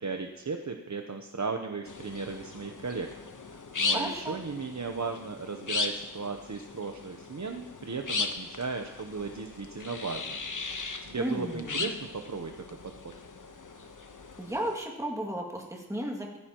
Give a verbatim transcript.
приоритеты, при этом сравнивая их с примерами своих коллег. Ну а Хорошо. еще не менее важно, разбирать ситуации из прошлых смен, при этом отмечая, что было действительно важно. Тебе было бы Мгм. интересно попробовать такой подход? Я вообще пробовала после смен